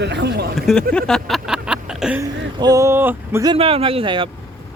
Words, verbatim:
โอ้มือขึ้นแม่มันพักอยู่ไหนครับ